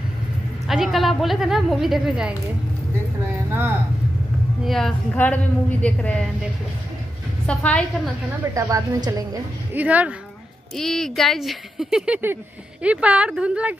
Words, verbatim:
अजी कल आप बोले थे ना मूवी देखने जाएंगे। देख रहे हैं ना, या घर में मूवी देख रहे हैं। देखो सफाई करना था ना बेटा, बाद में चलेंगे। इधर ई गाइज ये पहाड़ धुंधला